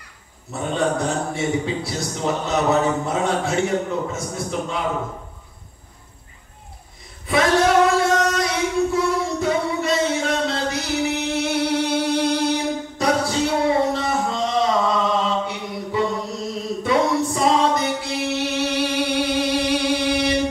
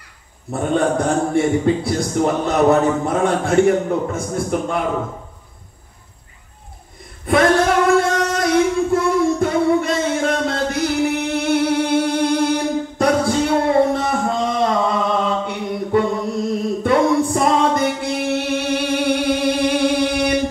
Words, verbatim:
మరలా దాన్నే రిపీట్ చేస్తూ అల్లాహ్ వాడి మరణ ఘడియల్లో ప్రశ్నిస్తున్నాడు. ఫలౌలా ఇన్ కుంతుం గైర మదీనీన్ తర్జిఊనహా ఇన్ కుంతుం సాదికీన్